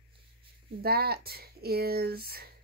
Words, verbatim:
That is